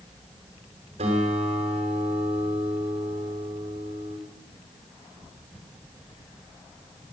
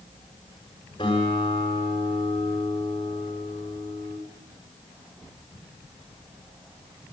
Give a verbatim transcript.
(no speech)